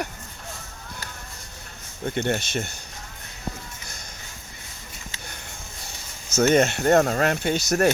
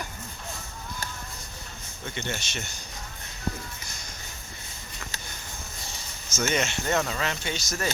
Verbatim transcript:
Look at that shit. So yeah, they're on a rampage today.